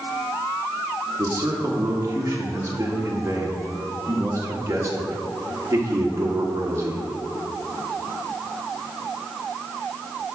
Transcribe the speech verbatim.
The circumlocution has been in vain. He must have guessed it. Icky adored Rosie.